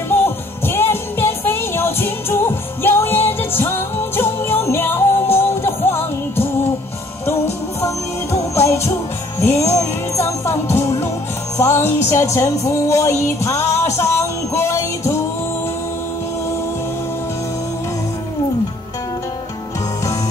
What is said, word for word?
天边飞鸟群逐，摇曳着苍穹又渺无的黄土。东方玉兔百出，烈日绽放吐露。放下尘服，我已踏上归途。